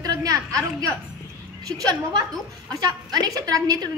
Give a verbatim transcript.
तंत्रज्ञान, आरोग्य, शिक्षण व वाहतूक अशा अनेक क्षेत्रात नेतृत्व